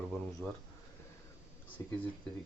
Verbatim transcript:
Kurbanımız var. sekiz litrelik